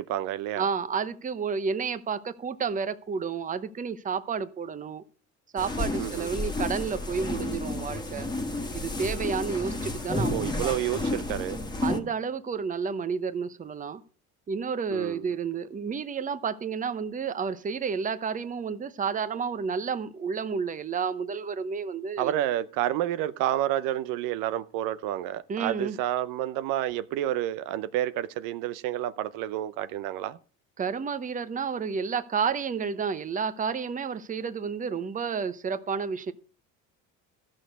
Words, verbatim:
இருப்பாங்க இல்லையா? ஆ அதுக்கு ஒ என்னைய பார்க்க கூட்டம் வேற கூடும். அதுக்கு நீ சாப்பாடு போடணும். சாப்பாடு செலவு நீ கடன்ல போய் முடிஞ்சிரும் உன் வாழ்க்கை. இது தேவையான்னு யோசிச்சுட்டு தான் நான் ஓஹோ! இவ்வளவு போனேன். யோசிச்சிருக்காரு. அந்த அளவுக்கு ஒரு நல்ல மனிதர்ன்னு சொல்லலாம். இன்னொரு ம். இது இருந்து மீதியெல்லாம் பார்த்தீங்கன்னா வந்து, அவர் செய்ற எல்லா காரியமும் வந்து சாதாரணமா ஒரு நல்ல ம்- உள்ளம் உள்ள எல்லா முதல்வருமே வந்து அவர கர்ம வீரர் காமராஜர்ன்னு சொல்லி எல்லாரும் போராட்டுவாங்க. ம், அது ம். சம்பந்தமா எப்படி அவரு அந்த பேரு கிடைச்சது? இந்த விஷயங்கள்லாம் படத்துல எதுவும் காட்டியிருந்தாங்களா? கர்ம வீரர்னா, அவரு எல்லா காரியங்கள் தான். எல்லா காரியமுமே அவர் செய்றது வந்து ரொம்ப சிறப்பான விஷயம்.